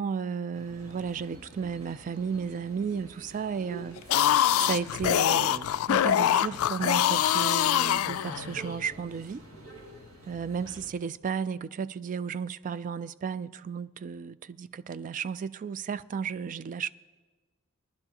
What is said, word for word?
Heu, voilà, j'avais toute ma ma famille, mes amis, heu, tout ça et heu, ça a été, heu, hyper dur pour moi, en fait, de de faire ce changement de vie. Heu, même si c'est l'Espagne et que, tu vois, tu dis aux gens que tu pars vivre en Espagne, tout le monde te te dit que tu as de la chance et tout. Certes, hein, je j'ai de la ch